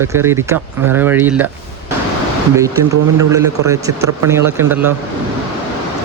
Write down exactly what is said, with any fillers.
കയറിയിരിക്കാം, വേറെ വഴിയില്ല. വെയിറ്റിംഗ് റൂമിൻ്റെ ഉള്ളിൽ കുറേ ചിത്രപ്പണികളൊക്കെ ഉണ്ടല്ലോ.